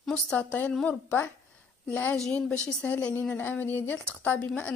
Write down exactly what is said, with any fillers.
مستطيل مربع العجين باش يسهل علينا العمليه ديال التقطاع، بما